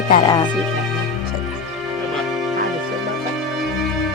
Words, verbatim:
Cara.